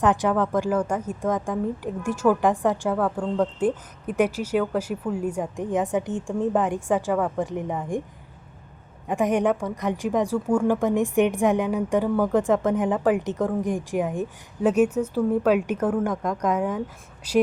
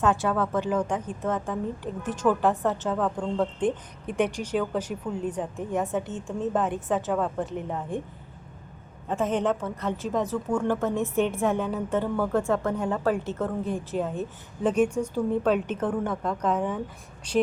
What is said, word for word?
साचा वापरला होता. इथं आता मी अगदी छोटा साचा वापरून बघते की त्याची शेव कशी फुलली जाते. यासाठी इथं मी बारीक साचा वापरलेला आहे. आता ह्याला पण खालची बाजू पूर्णपणे सेट झाल्यानंतर मगच आपण ह्याला पलटी करून घ्यायची आहे. लगेचच तुम्ही पलटी करू नका, कारण शेव